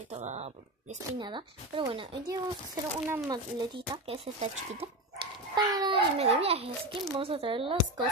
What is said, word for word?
toda despeinada. Pero bueno, hoy día vamos a hacer una maletita, que es esta chiquita, para irme de viaje. Así que vamos a traer las cosas.